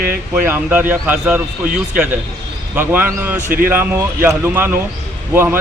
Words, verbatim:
कोई आमदार या खासदार उसको यूज़ किया जाए। भगवान श्री राम हो या हनुमान हो, वो हमारे